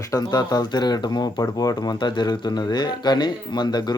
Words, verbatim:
First అంతా తల తిరగటము పడిపోవటం అంతా జరుగుతున్నది. కానీ మన దగ్గర